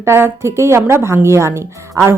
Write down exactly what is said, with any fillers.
তা থেকেই আমরা ভাঙিয়ে আনি। আর